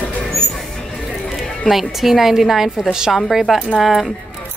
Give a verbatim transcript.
nineteen ninety-nine for the chambray button-up.